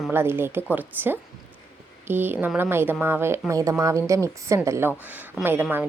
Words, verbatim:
നമ്മളതിലേക്ക് കുറച്ച് ഈ നമ്മളെ മൈദമാവ് മൈദമാവിൻ്റെ മിക്സ് ഉണ്ടല്ലോ, ആ മൈദമാവിൻ്റെ